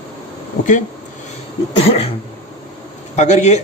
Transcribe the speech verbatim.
Okay. अगर ये